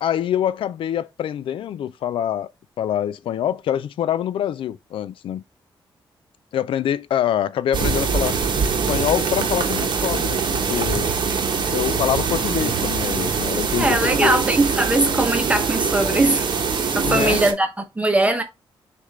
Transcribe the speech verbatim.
aí eu acabei aprendendo a falar, falar espanhol, porque a gente morava no Brasil antes, né? Eu aprendi, ah, acabei aprendendo a falar espanhol para falar com meus sogros. Eu falava português também. É legal, tem que saber se comunicar com os sogros. A família da mulher, né?